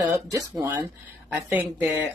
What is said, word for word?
up, just one. I think that